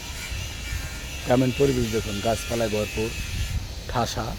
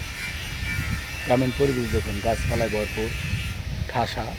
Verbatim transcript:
গ্রামীণ পরিবেশ দেখুন, গাছপালায় ভরপুর, ঠাসা।